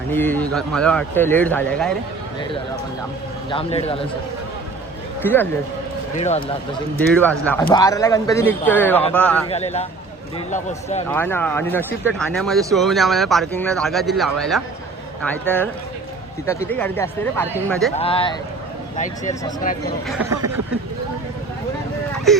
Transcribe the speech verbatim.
आणि मला वाटतं लेट झालं काय रे? लेट झालं आपण जाम जाम लेट झालं सर. किती वाजले? दीड वाजला. दीड वाजला बाराला गणपती निघतोय बाबा. निघालेला दीडला पोचतो. हा ना. आणि नशीब तर ठाण्यामध्ये सोहमने आम्हाला पार्किंगला जागा दिली लावायला. नाहीतर तिथं किती गर्दी असते रे पार्किंगमध्ये. लाईक शेअर सबस्क्राईब करो.